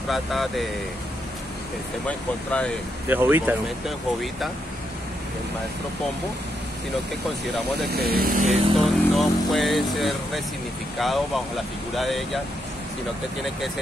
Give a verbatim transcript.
Trata de, estemos en contra de, de Jovita, ¿no? de Jovita, el maestro Pombo, sino que consideramos de que esto no puede ser resignificado bajo la figura de ella, sino que tiene que ser